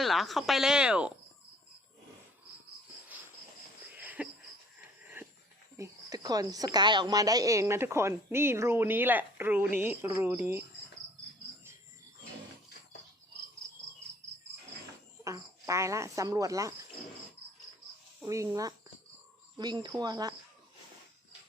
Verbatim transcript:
เหรอเข้าไปเร็วทุกคนสกายออกมาได้เองนะทุกคนนี่รูนี้แหละรูนี้รูนี้อ่ะไปละสำรวจละวิ่งละวิ่งทั่วละ